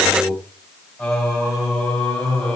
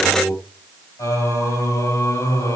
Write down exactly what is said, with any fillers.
Oh.